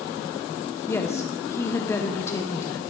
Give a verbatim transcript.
Yes, he had better be taken here.